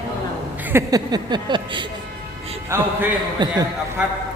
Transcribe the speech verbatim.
เอาโอเคผมเป็นยังเอาพัด